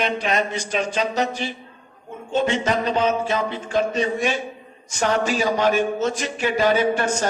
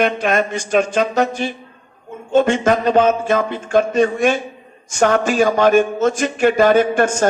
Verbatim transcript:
है मिस्टर चंदन जी, उनको भी धन्यवाद ज्ञापित करते हुए साथ ही हमारे कोचिंग के डायरेक्टर सर